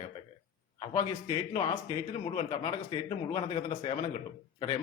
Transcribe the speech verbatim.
അദ്ദേഹത്തൊക്കെ. അപ്പൊ ഈ സ്റ്റേറ്റിനും ആ സ്റ്റേറ്റിന് മുഴുവൻ, കർണാടക സ്റ്റേറ്റിന് മുഴുവൻ അദ്ദേഹത്തിന്റെ സേവനം കിട്ടും.